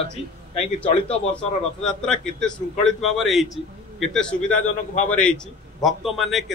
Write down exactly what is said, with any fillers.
कहीं चलित वर्षर रथयात्रा केते श्रृंखलित भाव में केते सुविधाजनक भाव में भक्त माने